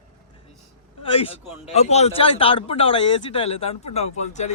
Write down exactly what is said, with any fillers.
പൊതച്ചാൽ തണുപ്പുണ്ടാവും, A C ഇട്ടല്ലേ തണുപ്പുണ്ടാവും പൊതച്ചാൽ.